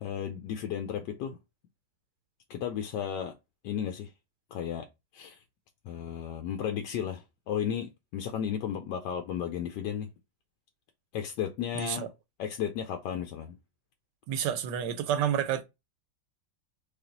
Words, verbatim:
uh, dividend trap itu kita bisa ini nggak sih kayak uh, memprediksi lah, oh ini misalkan ini pem- bakal pembagian dividen nih, X date-nya Bisa, X date-nya kapan misalkan. bisa sebenarnya itu karena mereka